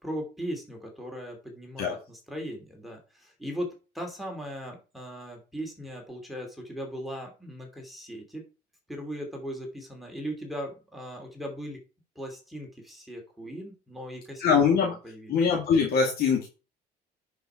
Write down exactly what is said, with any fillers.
Про песню, которая Да. поднимает настроение, да. И вот та самая, а, песня, получается, у тебя была на кассете, впервые тобой записана, или у тебя, а, у тебя были пластинки все Queen, но и Да, у кассеты меня потом у появились? меня были пластинки.